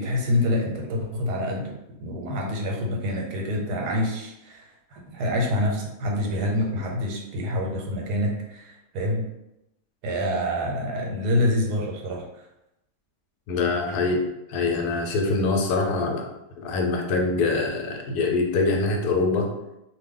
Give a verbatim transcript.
تحس إن أنت لأ، أنت أنت بتاخد على قدّه، وما حدش هياخد مكانك، كده، كده أنت عايش عايش مع نفسك، ما حدش بيهاجمك، ما حدش بيحاول ياخد مكانك، فاهم؟ آآ ده لذيذ برّه بصراحة. ده حقيقي حقيقي أنا شايف إن هو الصراحة الواحد محتاج آه، ي- يتجه ناحية أوروبا.